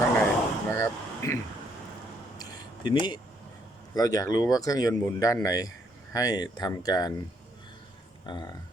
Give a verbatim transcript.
ข้างในนะครับ ทีนี้เราอยากรู้ว่าเครื่องยนต์หมุนด้านไหนให้ทำการ